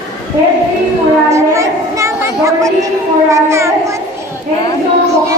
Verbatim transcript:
Edwin Morales, Doreen Morales,